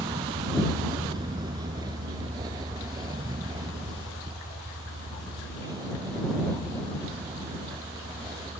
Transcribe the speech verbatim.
(no speech)